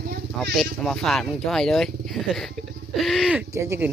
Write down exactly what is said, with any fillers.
เอาเป็ดเอามาฝากมึงจ้อยเลยเจ๊จะกิน